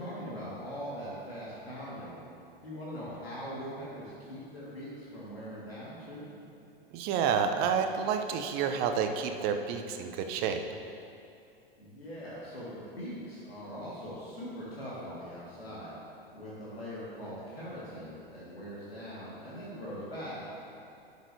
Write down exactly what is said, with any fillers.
talking about all that fast pounding. You want to know how woodpeckers keep their beaks from wearing down, too? Yeah, I'd like to hear how they keep their beaks in good shape. Yeah, so the beaks are also super tough on the outside with a layer called keratin that wears down and then grows back.